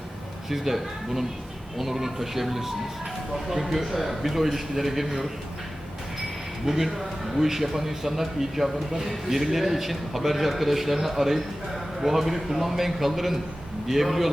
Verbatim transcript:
Siz de bunun onurunu taşıyabilirsiniz. Çünkü biz o ilişkilere girmiyoruz. Bugün bu iş yapan insanlar icabında birileri için haberci arkadaşlarını arayıp bu haberi kullanmayın, kaldırın diyebiliyorlar.